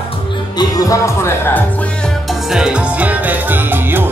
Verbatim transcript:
Y cruzamos por detrás. seis, siete y uno.